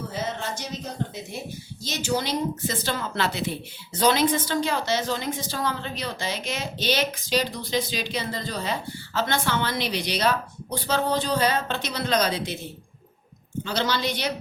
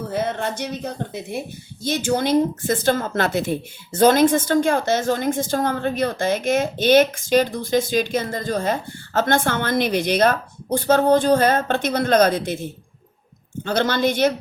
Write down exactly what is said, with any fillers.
है राज्य भी क्या करते थे, ये जोनिंग सिस्टम अपनाते थे। जोनिंग सिस्टम क्या होता है, जोनिंग सिस्टम का मतलब ये होता है कि एक स्टेट दूसरे स्टेट के अंदर जो है अपना सामान नहीं भेजेगा, उस पर वो जो है प्रतिबंध लगा देते थे। अगर मान लीजिए